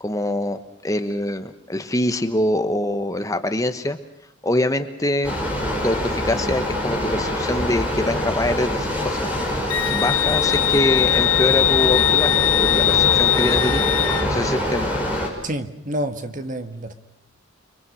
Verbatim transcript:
como el, el físico o las apariencias, obviamente tu autoeficacia, que es como tu percepción de qué tan capaz eres de hacer cosas, baja si es que empeora tu autoimagen, porque la percepción que tienes de ti, no sé si se entiende. Sí, no, se entiende.